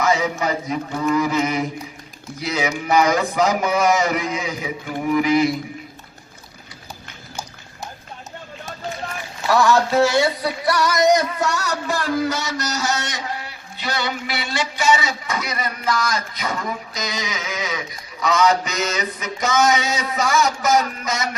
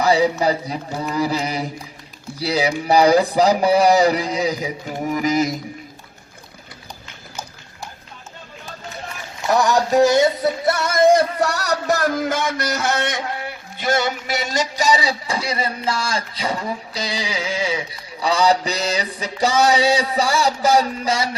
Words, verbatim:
आए मजबूरी ये मौसम और ये दूरी आदेश का ऐसा बंधन है जो मिलकर फिर ना छूटे। आदेश का ऐसा बंधन